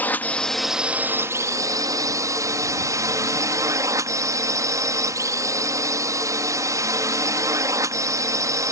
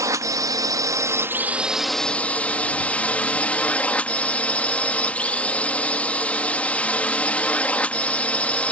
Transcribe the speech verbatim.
(no speech)